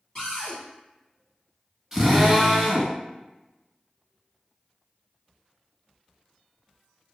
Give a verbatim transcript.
(no speech)